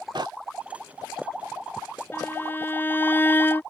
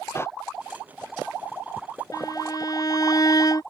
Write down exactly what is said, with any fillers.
(no speech)